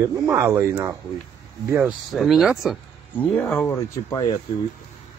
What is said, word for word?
Ну, малый, нахуй. Без... Поменяться? Это... Не, говорите, поэты.